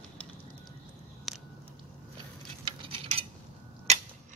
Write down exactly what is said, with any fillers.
(no speech)